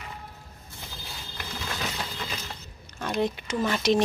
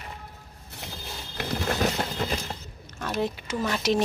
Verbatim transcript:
আর একটু মাটি